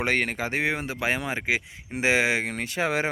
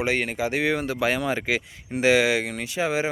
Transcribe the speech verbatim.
போல் எனக்கு அதுவே வந்து பயமாக இருக்குது. இந்த நிஷா வேறு